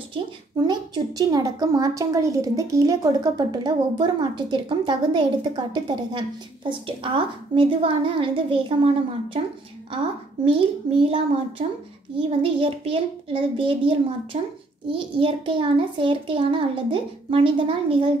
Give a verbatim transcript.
உன்னை சுற்றி நடக்கும் மாற்றங்களிலிருந்து கீழே கொடுக்கப்பட்டுள்ள ஒவ்வொரு மாற்றத்திற்கும் தகுந்த எடுத்துக்காட்டு தருக. ஃபர்ஸ்ட் ஆ மெதுவான அல்லது வேகமான மாற்றம், ஆ மீள் மீளா மாற்றம், இ வந்து இயற்பியல் அல்லது வேதியியல் மாற்றம், இ இயற்கையான செயற்கையான அல்லது மனிதனால் நிகழ்